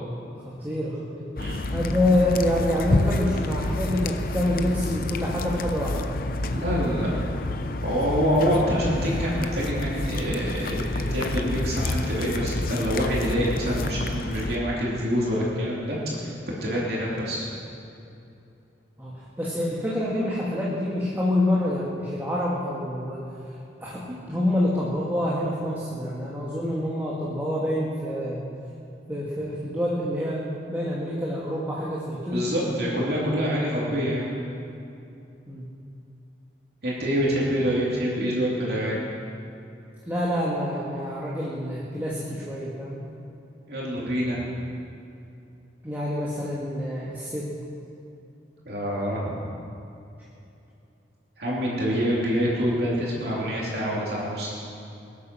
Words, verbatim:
خطيرة هذا يعني يعني حاجة مش مع حاجات انك تعمل ميكس كل حاجة بحاجة واحدة. لا لا لا هو هو عشان تنجح محتاج انك تعمل ميكس عشان تبقى بس مثلا لو واحد يلاقي مثلا مش مش جاي معاك الفلوس ولا الكلام ده كنت تغني راب بس. اه بس الفكرة دي الحفلات دي مش أول مرة يعني مش العرب أو هم اللي طبقوها هنا في مصر يعني أنا أظن إن هم طبقوها باين في في في في الدول اللي هي بين أمريكا لأوروبا حاجة زي كده. بالظبط كلها كلها حاجات غربية يعني. مم. انت ايه بتحب ايه بتحب ايه ذوقك في الاغاني؟ لا لا لا أنا راجل كلاسيكي شوية فاهم يلا بينا. يعني مثلا الست. آه. عمي انت بتجيب جاي طول بقى تسمع اغنية ساعة ولا ساعة ونص.